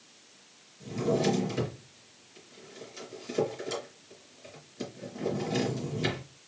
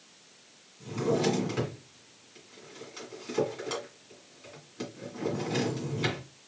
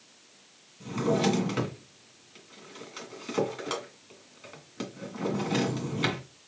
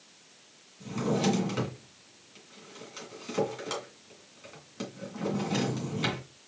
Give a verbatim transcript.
(no speech)